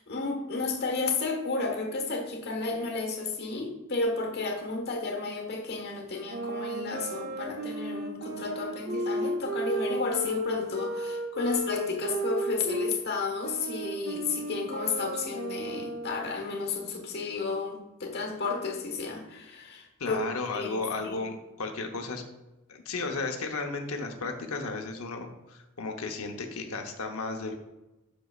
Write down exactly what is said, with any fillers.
Mm, no estaría segura, creo que esta chica la- no la hizo así, pero porque era como un taller medio pequeño, no tenían como el lazo para tener un contrato de aprendizaje. Tocaría averiguar si de pronto con las prácticas que ofrece el Estado, si, si tienen como esta opción de dar al menos un subsidio de transporte, si sea, Claro, porque algo, algo, cualquier cosa es... Sí, o sea, es que realmente en las prácticas a veces uno como que siente que gasta más